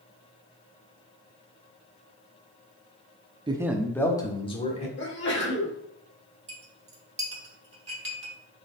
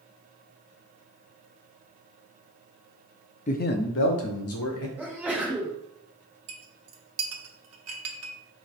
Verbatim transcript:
To him, bell tones were